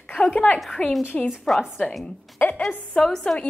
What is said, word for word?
Coconut cream cheese frosting. It is so, so easy